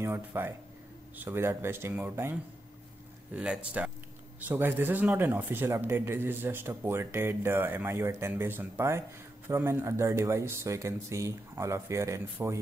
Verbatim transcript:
Note five. So without wasting more time, let's start. So guys, this is not an official update, this is just a ported uh, M I U I ten based on Pi from another device. So you can see all of your info here.